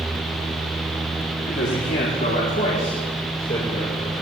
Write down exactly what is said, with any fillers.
Because he can't go back twice. So